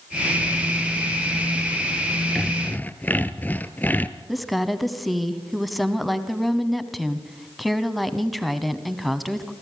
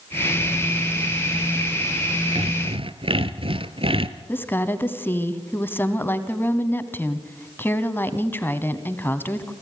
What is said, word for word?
This god of the sea, who was somewhat like the Roman Neptune, carried a lightning trident and caused earthquakes.